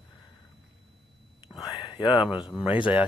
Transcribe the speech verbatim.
Yeah, I'm amazed I